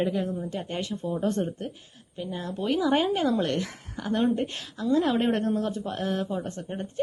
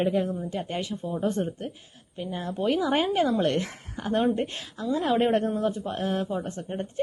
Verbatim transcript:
എടുക്കാൻ നിന്നിട്ട് അത്യാവശ്യം ഫോട്ടോസ് എടുത്ത് പിന്നെ പോയി നിറയണ്ടേ നമ്മൾ, അതുകൊണ്ട് അങ്ങനെ അവിടെ ഇവിടെ നിന്ന് കുറച്ച് ഫോട്ടോസൊക്കെ എടുത്തിട്ട്